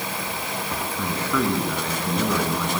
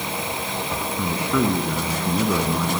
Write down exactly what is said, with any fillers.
I assure you guys, whenever I